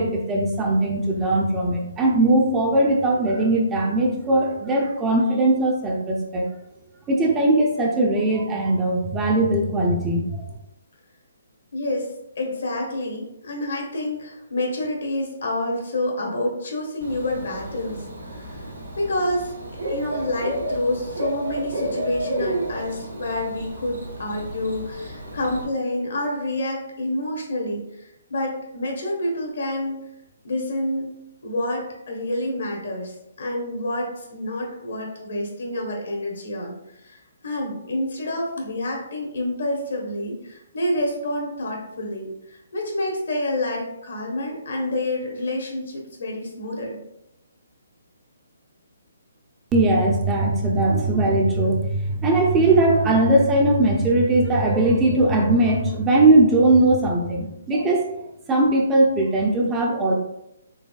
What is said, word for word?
if there is something to learn from it, and move forward without letting it damage for their confidence or self-respect, which I think is such a rare and uh, valuable quality. Yes, exactly. And I think maturity is also about choosing your battles because you know life throws so many situations at us where we could argue, complain, or react emotionally. But mature people can discern what really matters and what's not worth wasting our energy on. And instead of reacting impulsively, they respond thoughtfully, which makes their life calmer and their relationships very smoother. Yes, that's that's very true. And I feel that another sign of maturity is the ability to admit when you don't know something. Because some people pretend to have all